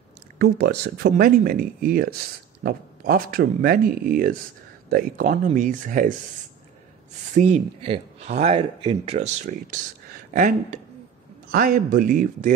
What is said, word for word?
two percent for many, many years. Now, after many years, the economy has seen a higher interest rates. And I believe there